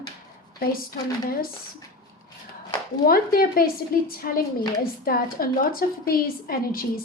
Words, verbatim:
based on this. What they're basically telling me is that a lot of these energies